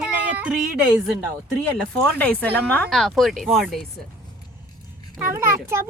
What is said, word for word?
പിന്നെ three days ഉണ്ടാവും three അല്ല ഫോർ ഡേയ്സ് അല്ലമ്മ ഫോർ ഡേയ്സ് ഫോർ ഡേയ്സ്